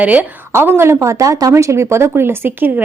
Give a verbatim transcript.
அவங்களும் பார்த்தா தமிழ்ச்செல்வி புதக்குழியில சிக்கி